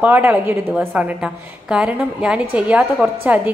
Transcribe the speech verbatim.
പാടിളകിയൊരു ദിവസമാണ് കേട്ടോ. കാരണം ഞാൻ ചെയ്യാത്ത കുറച്ചധികം